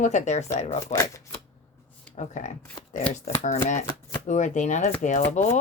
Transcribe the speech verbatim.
Look at their side real quick. Okay, there's the Hermit. Ooh, are they not available?